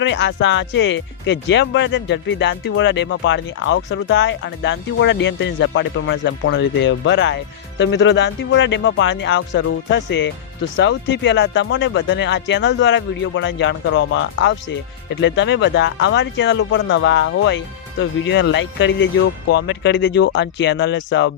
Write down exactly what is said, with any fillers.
ડોક્ટરની આશા છે કે જેમ બને તેમ ઝડપી દાંતીવાડા ડેમમાં પાણીની આવક શરૂ થાય અને દાંતીવાડા ડેમ તેની સપાટી પ્રમાણે સંપૂર્ણ રીતે ભરાય। તો મિત્રો દાંતીવાડા ડેમમાં પાણીની આવક શરૂ થશે તો સૌથી પહેલાં તમને બધાને આ ચેનલ દ્વારા વિડીયો બનાવીને જાણ કરવામાં આવશે। એટલે તમે બધા અમારી ચેનલ ઉપર નવા હોય તો વિડીયોને લાઇક કરી દેજો, કોમેન્ટ કરી દેજો અને ચેનલને સબ